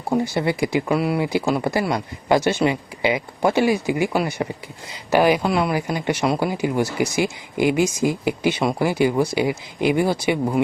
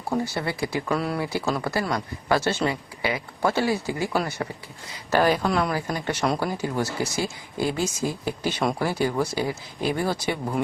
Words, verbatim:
কোণ হিসাবে ত্রিকোণমিতি অনুপাতের মান পাঁচ দশমিক এক পঁয়তাল্লিশ ডিগ্রি কোণের সাপেক্ষে। তা এখন আমরা এখানে একটা সমকোণী ত্রিভুজ কেছি এবিসি, একটি সমকোণী ত্রিভুজ, এর এবি হচ্ছে ভূমি